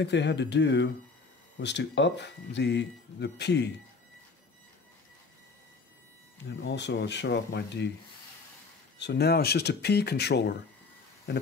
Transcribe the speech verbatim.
I think they had to do was to up the the P, and also I'll shut off my D. So now it's just a P controller.